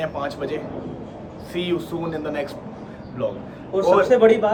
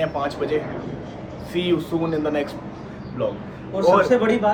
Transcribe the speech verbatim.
पाँच बजे। सी you soon in the next blog. और सबसे बड़ी बात